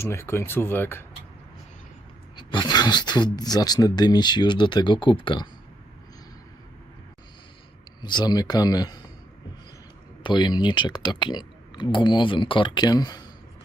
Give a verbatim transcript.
różnych końcówek po prostu zacznę dymić już do tego kubka. Zamykamy pojemniczek takim gumowym korkiem.